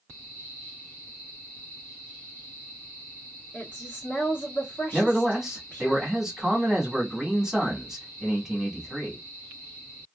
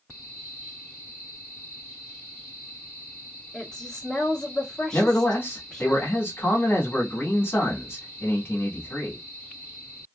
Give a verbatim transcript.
It smells of the freshest. Nevertheless, they were as common as were green suns in eighteen eighty-three.